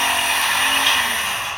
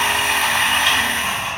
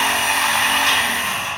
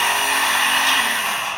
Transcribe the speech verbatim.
(no speech)